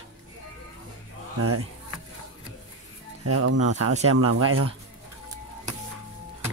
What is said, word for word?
Đấy. Theo ông nào tháo xem làm gãy thôi.